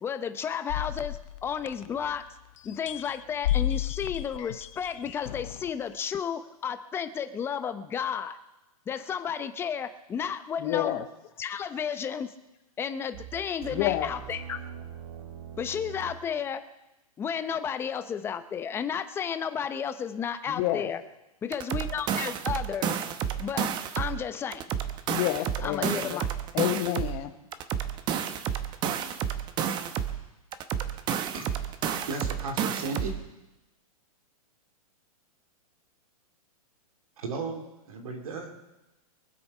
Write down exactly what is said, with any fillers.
where the trap houses on these blocks and things like that, and you see the respect because they see the true, authentic love of God. That somebody care, not with yes. no televisions and the things that yes. they out there. But she's out there when nobody else is out there. And not saying nobody else is not out yes. there, because we know there's others. But I'm just saying. Yes. I'm going to hear the mic. Amen. Yes, Apostle Sandy. Hello? Everybody there?